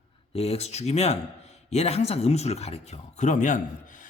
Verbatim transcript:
x축이면 얘는 항상 음수를 가리켜. 그러면